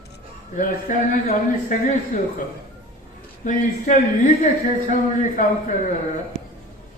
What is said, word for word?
राजकारणात आम्ही सगळेच लोक पण इतक्या विविध क्षेत्रामध्ये काम करणारा